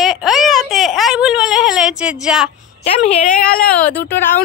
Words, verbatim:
ওই হাতে এই ভুল বলে ফেলেছে, যা টাইম হেরে গেল দুটো রাউন্ড।